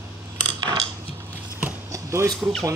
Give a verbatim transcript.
दो स्क्रू खोल